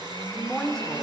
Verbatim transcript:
Muito bom.